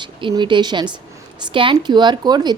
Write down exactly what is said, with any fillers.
invitations. Scan Q R code with